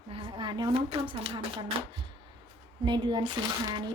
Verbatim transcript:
นะคะแนวโน้มความสัมพันธ์กันเนาะในเดือนสิงหานี้